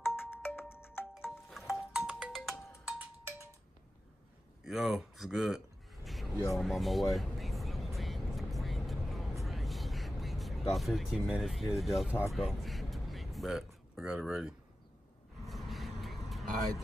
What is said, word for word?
Yo, it's good. Yo, I'm on my way. About fifteen minutes near the Del Taco. Bet. I got it ready. All right.